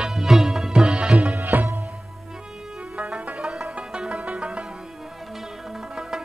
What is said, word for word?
(no speech)